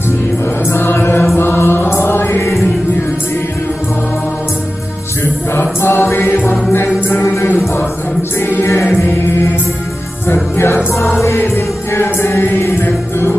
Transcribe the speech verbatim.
സത്യാത്മാവേ നിത്യതയിലെത്തും